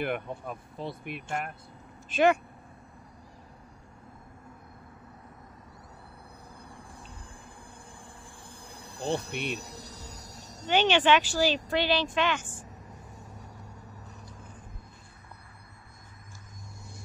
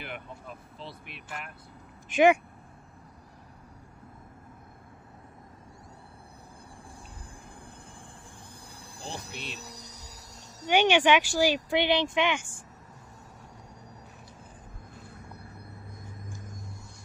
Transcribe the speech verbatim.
Do a, a full speed pass? Sure. Full speed. The thing is actually pretty dang fast.